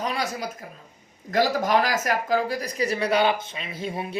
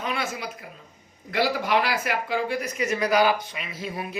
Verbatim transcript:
भावना से मत करना। गलत भावना से आप करोगे तो इसके जिम्मेदार आप स्वयं ही होंगे।